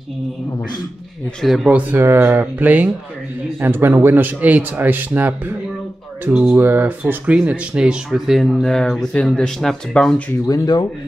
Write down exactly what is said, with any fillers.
Almost. Actually, they're both uh, playing, and when on Windows eight I snap to uh, full screen, it snaps within uh, within the snapped boundary window.